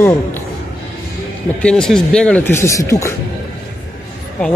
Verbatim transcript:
Ma pieno si sbiega le teste si tuc.